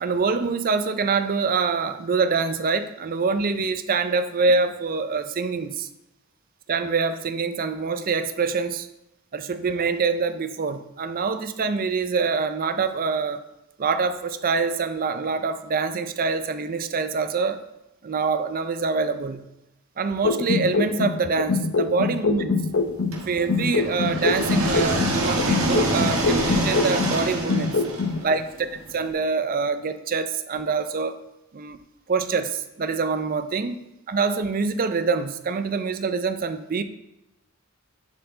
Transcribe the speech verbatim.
And old movies also cannot do uh, do the dance, right? And only we stand up way of uh, uh, singings, stand way of singings, and mostly expressions uh, should be maintained the before. And now this time it is a not of uh, lot of styles and lot, lot of dancing styles and unique styles also now now is available. And mostly elements of the dance, the body movements. If every uh, dancing uh, among people uh, can maintain the body movements like steps and uh, uh, gestures and also um, postures. That is a one more thing. And also musical rhythms. Coming to the musical rhythms and beat